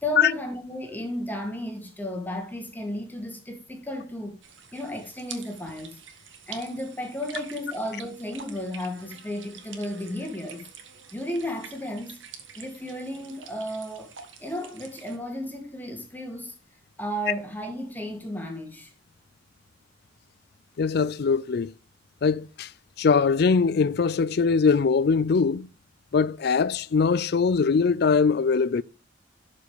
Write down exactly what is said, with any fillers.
Thermal runaway in damaged uh, batteries can lead to this difficult to, you know, extinguish the fires. And the petrol vehicles, although flammable, have this predictable behaviors. During the accidents, refueling, uh, you know, which emergency cre- crews are highly trained to manage. Yes, absolutely. Like charging infrastructure is evolving too, but apps now shows real-time availability.